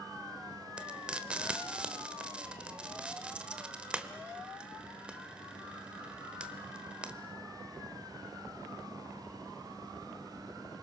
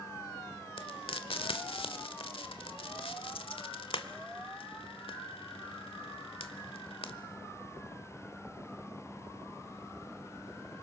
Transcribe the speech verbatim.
(no speech)